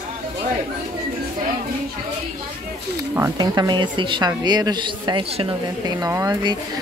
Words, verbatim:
Ó, tem também esses chaveiros, sete reais e noventa e nove centavos.